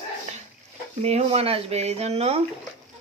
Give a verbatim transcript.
মেহমান আসবে এই জন্য